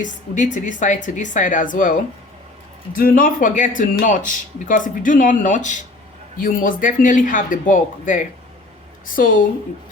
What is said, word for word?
We did to this side, to this side as well. Do not forget to notch, because if you do not notch, you must definitely have the bulk there. So